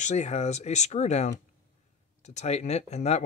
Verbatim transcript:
actually has a screw down to tighten it, and that